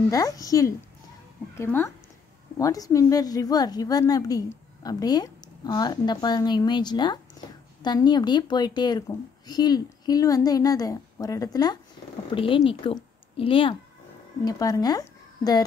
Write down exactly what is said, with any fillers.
the hill. Okay ma, what is mean by river? River na eppadi அப்படியே இந்த பாருங்க இமேஜ்ல தண்ணி அப்படியே போயிட்டே இருக்கும். hill hill வந்து என்னது ஒரு இடத்துல அப்படியே நிக்கும் இல்லையா? இங்க பாருங்க the